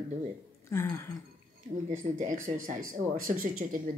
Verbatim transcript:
do it. Uh-huh. We just do the exercise or substitute it with